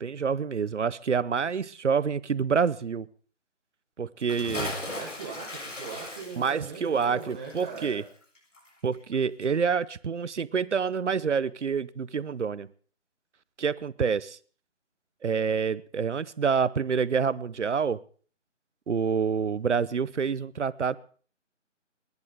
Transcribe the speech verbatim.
Bem jovem mesmo, eu acho que é a mais jovem aqui do Brasil, porque Mais que o Acre? O Acre Mais que o realmente Acre, por conecta quê? Porque ele é, tipo, uns cinquenta anos mais velho que do que Rondônia. Que acontece? Eh eh, antes da Primeira Guerra Mundial, o Brasil fez um tratado